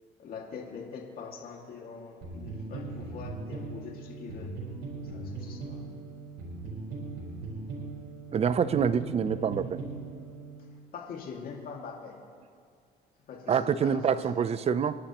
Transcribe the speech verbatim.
la tête, les têtes pensantes ont un pouvoir d'imposer tout ce qu'ils veulent sans que ce soit. La dernière fois, tu m'as dit que tu n'aimais pas Mbappé. Pas que je n'aime pas Mbappé. Ah, que tu n'aimes pas son positionnement?